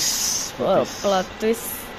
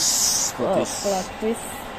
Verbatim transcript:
Wow, plot twist.